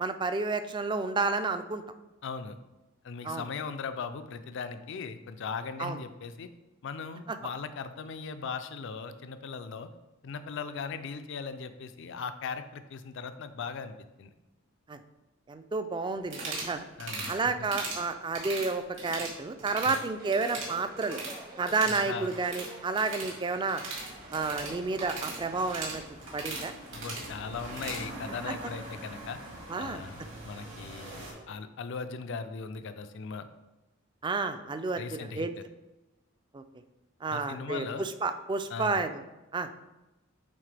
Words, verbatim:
మన పర్యవేక్షణలో ఉండాలని అనుకుంటాం. అవును. మీకు అవును. సమయం ఉందిరా బాబు ప్రతిదానికి కొంచెం ఆగండి అని అవును. జెప్పేసి, మనం వాళ్ళకి అర్థమయ్యే భాషలో చిన్న పిల్లలతో, చిన్న పిల్లలుగానే డీల్ చేయాలని జెప్పేసి, ఆ క్యారెక్టర్ చూసిన తర్వాత నాకు బాగా అనిపించింది. అది. ఎంతో బావుంది నిజంగా. అలా అదే. కా ఆహ్, అదే ఒక క్యారెక్టరు. తర్వాత ఇంకేమైనా పాత్రలు కథానాయకుడు ఆ! గాని, అలాగ నీకేమైనా ఆహ్, నీ మీద ఆ ప్రభావం ఏమైనా చు పడిందా? అబ్బో! చాలా ఉన్నాయి. ఈ కథానాయకుడైతే గనక ఆ! ఆహ్, మనకి అల్ 'అల్లు అర్జున్' గారిది ఉంది కదా సినిమా ఆ! 'Allu Arjun' recent hit. ఏది ఓకే. ఆ! ఆ అదే సినిమాలో 'పుష్ప', 'పుష్ప' ఆ! ఆ!